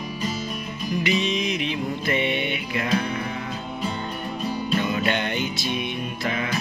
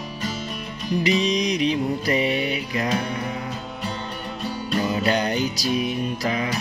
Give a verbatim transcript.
Dirimu tega nodai cinta.